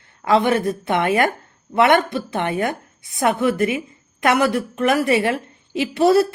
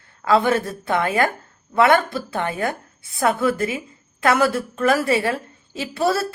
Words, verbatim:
அவரது தாயார், வளர்ப்பு தாயார், சகோதரி, தமது குழந்தைகள் இப்போது